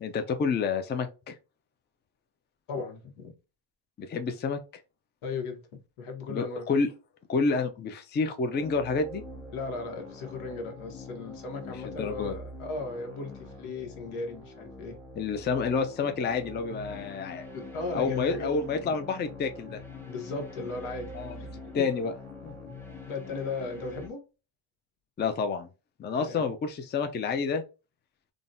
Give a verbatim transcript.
انت بتاكل سمك؟ طبعا. بتحب السمك؟ ايوه جدا، بحب كل ب... انواع. كل كل أن- بفسيخ والرنجة والحاجات دي؟ لا لا لا، الفسيخ والرنجة لا، بس السمك مش عامة اللي هو الدرجات. اه يا بولتي فليه سنجاري مش عارف ايه. السمك اللي هو السمك العادي اللي هو بيبقى اه اول ما ي... اول الحاجات ما يطلع من البحر يتاكل ده. بالظبط اللي هو العادي. اه مش التاني بقى. لا التاني ده انت بتحبه؟ لا طبعا. انا اصلا ما يعني باكلش السمك العادي ده